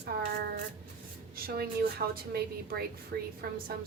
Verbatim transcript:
are showing you how to maybe break free from some